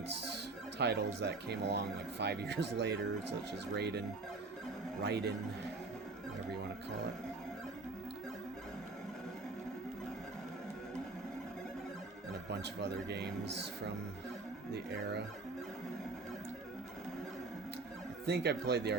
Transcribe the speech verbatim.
titles that came along like five years later, such as Raiden, Raiden, whatever you want to call it. And a bunch of other games from the era. I think I played the